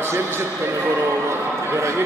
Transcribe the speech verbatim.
семьдесят помидоров, пироги.